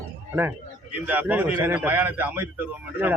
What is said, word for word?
அண்ணா இந்த பகுதியில் இந்த மயானத்தை அமைத்து தருவோம் என்று